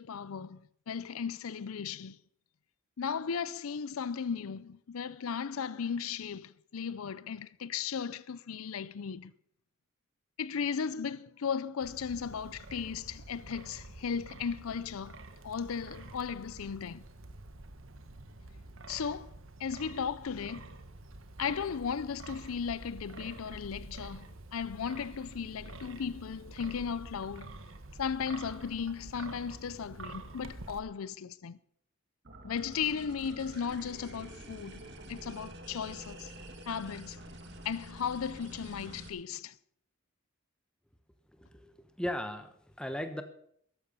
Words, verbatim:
power, wealth, and celebration. Now we are seeing something new, where plants are being shaped, flavored, and textured to feel like meat. It raises big que- questions about taste, ethics, health, and culture, all the all at the same time. So, as we talk today, I don't want this to feel like a debate or a lecture. I want it to feel like two people thinking out loud, sometimes agreeing, sometimes disagreeing, but always listening. Vegetarian meat is not just about food, it's about choices, habits, and how the future might taste. Yeah, I like that.